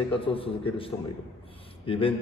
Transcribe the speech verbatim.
生活を続ける人もいる。イベント